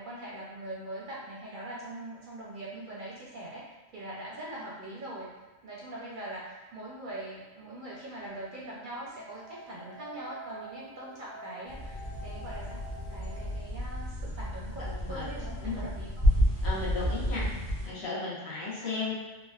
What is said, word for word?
Quan hệ gặp người mới gặp này, hay đó là trong trong đồng nghiệp như vừa nãy chia sẻ đấy, thì là đã rất là hợp lý rồi. Nói chung là bây giờ là mỗi người mỗi người khi mà lần đầu tiên gặp nhau sẽ có cái cách phản ứng khác nhau, và mình nên tôn trọng cái cái gọi là cái cái, cái, cái sự phản ứng của đối phương. À, mình đồng ý nha. Thật sự mình phải xem